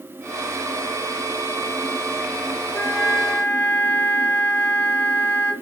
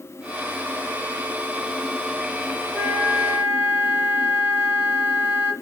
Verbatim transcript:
(no speech)